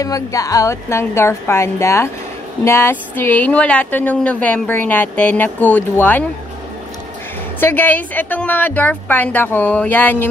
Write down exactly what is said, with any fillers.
Mag-out ng Dwarf Panda na strain. Wala to nung November natin na code one. So guys, itong mga Dwarf Panda ko, yan yung